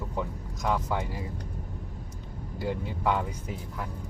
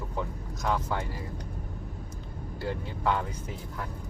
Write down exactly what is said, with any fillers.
ทุกคนค่าไฟในเดือนนี้ปาไปสี่พัน